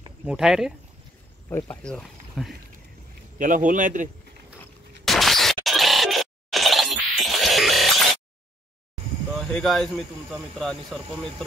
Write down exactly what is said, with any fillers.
मोठा आहे रे पाहिजे याला होल नाहीत रे. हे गाईज मी तुमचा मित्र आणि सर्प मित्र